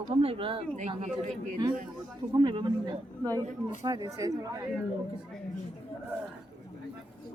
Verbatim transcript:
독감 레벨 나한테 응? 독감 레벨 맞는데 나 이거 사야 돼.